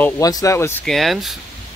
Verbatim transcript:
Once that was scanned,